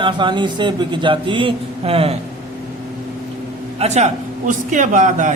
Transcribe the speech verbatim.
आसानी से बिक जाती हैं। अच्छा, उसके बाद आए